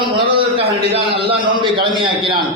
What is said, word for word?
உணர்வதற்காக வேண்டிதான் அல்லாஹ் நோன்பை கடமையாக்கினான்.